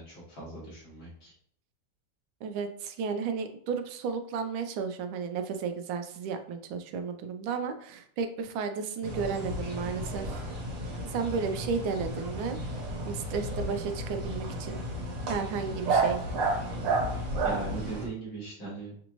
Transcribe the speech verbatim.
Çok fazla düşünmek. Evet, yani, hani, durup soluklanmaya çalışıyorum, hani, nefes egzersizi yapmaya çalışıyorum o durumda ama pek bir faydasını göremedim maalesef. Sen böyle bir şey denedin mi? Hani, stresle başa çıkabilmek için herhangi bir şey. Yani dediğin gibi işte hani